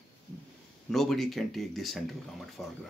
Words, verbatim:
Nobody can take the central government for granted.